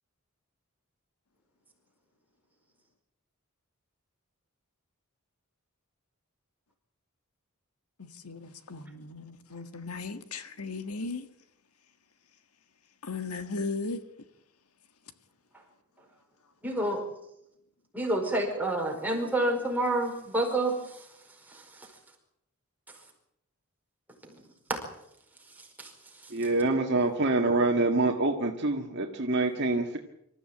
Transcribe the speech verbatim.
Let's see what's going on. Overnight trading on the hood. You go, you go take uh, Amazon tomorrow, Bucko? Yeah, Amazon playing around that month open too at two nineteen.